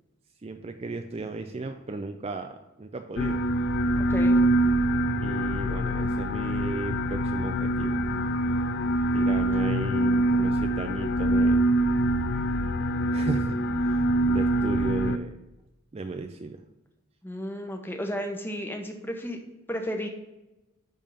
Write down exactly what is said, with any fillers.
Siempre he querido estudiar medicina, pero nunca, nunca he podido. Ok. Y bueno, ese es mi próximo objetivo. Tirarme ahí unos siete añitos de, de estudio de, de medicina. Mm, ok, o sea, en sí, en sí prefi- preferí